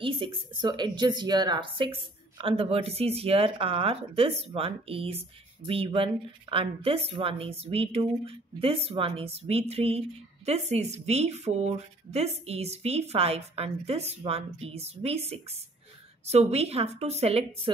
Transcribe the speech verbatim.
E six. So edges here are six and the vertices here are, this one is V one and this one is V two, this one is V three, this is V four, this is V five and this one is V six. So we have to select